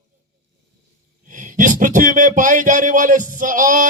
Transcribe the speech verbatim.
इस पृथ्वी में पाए जाने वाले